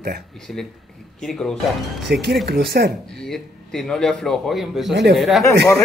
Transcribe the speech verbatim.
Y se le quiere cruzar. Se quiere cruzar. Y este no le aflojó y empezó no a acelerar. Le...